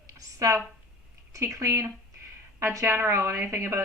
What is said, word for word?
So, T-Clean, a general, anything about